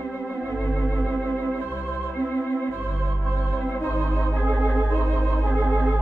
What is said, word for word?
(no speech)